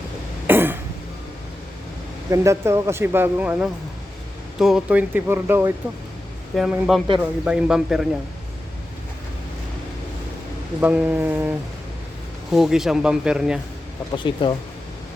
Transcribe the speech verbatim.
Ganda to kasi bagong ano, two twenty-four daw ito. Kaya naman yung bumper, oh. Iba yung bumper niya. Ibang hugis ang bumper niya. Tapos ito